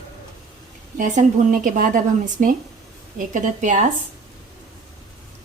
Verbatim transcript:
लहसुन भूनने के बाद अब हम इसमें एक अदद प्याज,